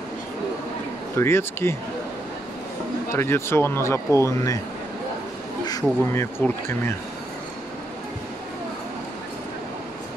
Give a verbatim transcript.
турецкий, традиционно заполненный шубами, куртками.